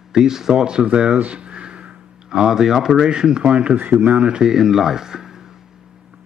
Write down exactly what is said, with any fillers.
These thoughts of theirs are the operation point of humanity in life.